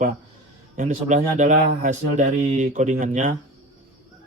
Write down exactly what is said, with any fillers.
Yang di sebelahnya adalah hasil dari codingannya.